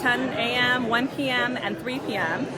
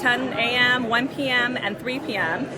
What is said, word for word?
ten a m, one p m, and three p m